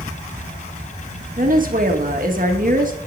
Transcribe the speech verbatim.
Venezuela is our nearest